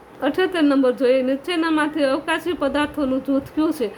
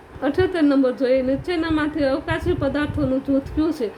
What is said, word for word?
અઠ્યોતેર number જોઈએ, નીચેનામાંથી અવકાશી પદાર્થોનું જૂથ કયું છે?